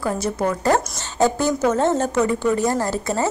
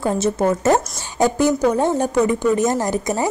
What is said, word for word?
கொஞ்சம் போட்டு எப்பயும் போல் நல்லா பொடி பொடியாக நறுக்கின